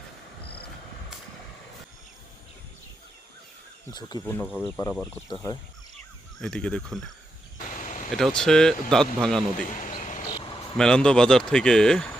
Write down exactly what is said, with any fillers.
ঝুঁকিপূর্ণভাবে পারাপার করতে হয়। এদিকে দেখুন, এটা হচ্ছে দাঁত ভাঙা নদী। মেলান্দহ বাজার থেকে